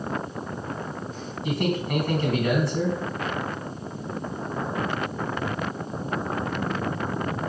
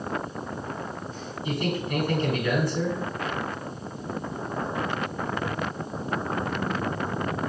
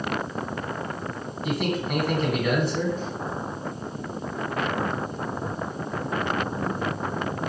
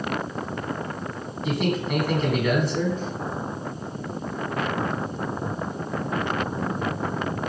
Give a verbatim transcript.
Do you think anything can be done, sir?